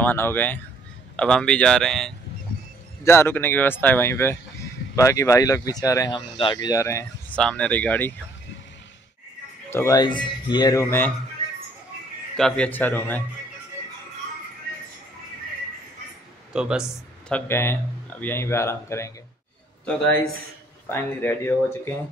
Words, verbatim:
रवाना हो गए। अब हम भी जा रहे हैं, जहाँ रुकने की व्यवस्था है वहीं पे। बाकी भाई लोग पीछे आ रहे हैं, हम आगे जा रहे हैं, सामने रही गाड़ी। तो गाइस ये रूम है, काफ़ी अच्छा रूम है। तो बस थक गए हैं, अब यहीं पे आराम करेंगे। तो गाइस फाइनली रेडी हो चुके हैं।